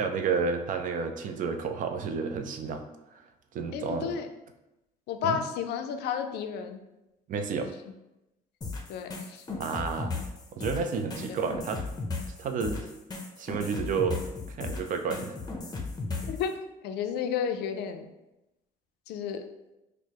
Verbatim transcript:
还有那个他那个庆祝的口号，我就觉得很洗脑，真的。哎，不对，我爸喜欢的是他的敌人。Messi 哦。对。啊，我觉得 Messi 很奇怪，他他的行为举止就看起来就怪怪的。感觉是一个有点，就是